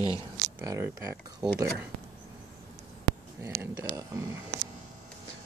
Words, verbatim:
battery pack holder, and um,